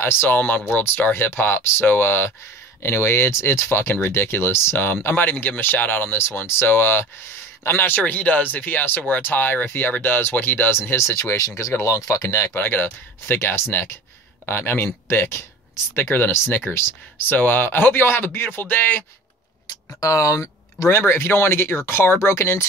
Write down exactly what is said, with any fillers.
I saw him on World Star Hip Hop. So, uh, anyway, it's it's fucking ridiculous. Um, I might even give him a shout out on this one. So, uh, I'm not sure what he does, if he has to wear a tie, or if he ever does what he does in his situation, because he's got a long fucking neck, but I got a thick-ass neck. Um, I mean, thick. It's thicker than a Snickers. So, uh, I hope you all have a beautiful day. Um... Remember, if you don't want to get your car broken into,